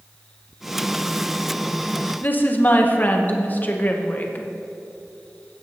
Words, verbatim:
This is my friend, Mister Grimwig.